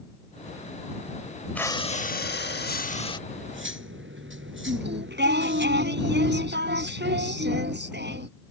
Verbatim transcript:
B T R I espace Brussels.